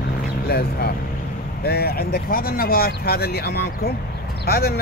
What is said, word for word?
الازهار. عندك هذا النبات هذا اللي امامكم، هذا